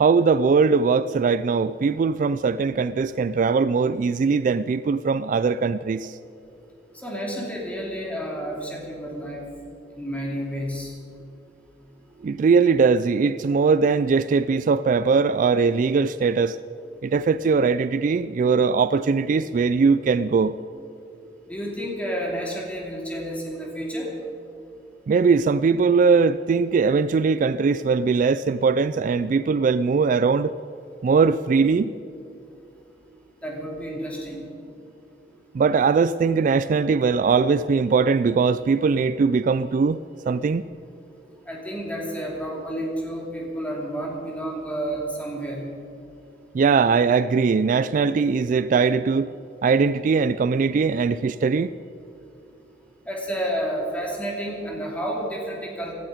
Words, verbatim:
how the world works right now. People from certain countries can travel more easily than people from other countries. So electricity really uh, efficient your life in many ways. It really does. It's more than just a piece of paper or a legal status. It affects your identity, your opportunities, where you can go. Do you think uh, electricity will changes in the future? Maybe some people uh, think eventually countries will be less important and people will move around more freely, That would be interesting. but others think nationality will always be important because people need to become to something. I think that's uh, probably true. People and want belong uh, somewhere. Yeah, I agree. Nationality is uh, tied to identity and community and history. It's uh, fascinating and how different cultures